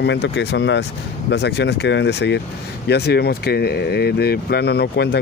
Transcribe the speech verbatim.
momento que son las, las acciones que deben de seguir. Ya si vemos que eh, de plano no cuentan